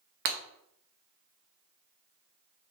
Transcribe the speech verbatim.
(no speech)